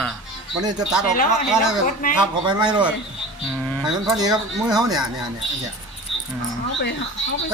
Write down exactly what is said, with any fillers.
วันนี้จะตัดออกมาแล้วทับเข้าไปไม่รอดให้มันพอดีครับมือเขาเนี่ยเนี่ยเนี่ยเนี่ยเขาไปเขาไป